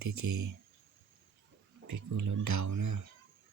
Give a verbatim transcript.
T J Piccolo Down na.